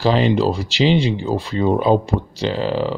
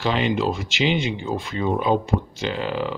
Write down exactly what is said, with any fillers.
kind of changing of your output uh,